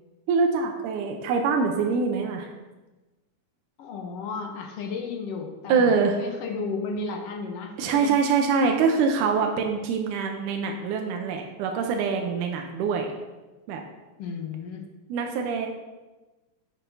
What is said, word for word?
พี่รู้จักเออไทยบ้านเดอะซีรีส์ไหมอ่ะอ๋ออ่ะเคยได้ยินอยู่แต่เออไม่เคยดูมันมีหลายอันอยู่นะใช่ใช่ใช่ใช่ก็คือเขาอ่ะเป็นทีมงานในหนังเรื่องนั้นแหละแล้วก็แสดงในหนังด้วยแบบอืมนักแสดง